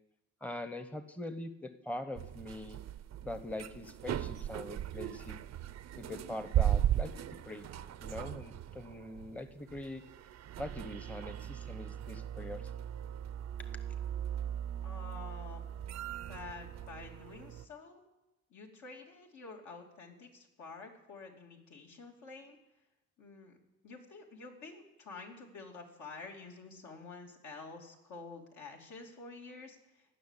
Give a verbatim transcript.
and I have to delete the part of me that like his pages and replace it with the part that like the Greek, you know, and, and like the Greek tragedies and existence these prayers. Uh, but by doing so, you traded your authentic spark for an imitation flame. Mm, you've th- you've been trying to build a fire using someone else's cold ashes for years.